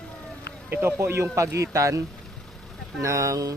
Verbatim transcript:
Ito po yung pagitan ng